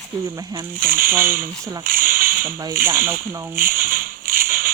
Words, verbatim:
គឺវាហាន់ទាំងកុលនិងស្លឹកដើម្បីដាក់នៅក្នុង